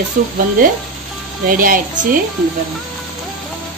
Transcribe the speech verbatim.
Soup வந்து ready ஆயிடுச்சு.